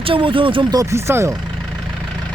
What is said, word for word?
일 점 오 톤은 좀 더 비싸요.